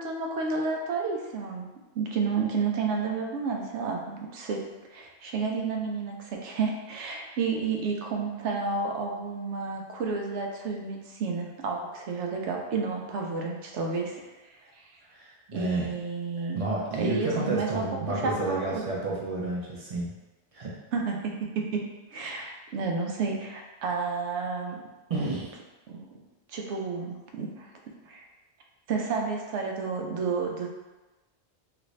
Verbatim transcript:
É uma coisa aleatoríssima, que não, que não tem nada a ver com nada, sei lá, você chega ali na menina que você quer e, e, e contar alguma curiosidade sobre medicina, algo que seja legal e não apavorante, talvez. É. E Não, é e o que isso, acontece começa quando a uma coisa puxar legal se é papo. apavorante, assim? É, não sei. Ah, tipo, você sabe a história do, do, do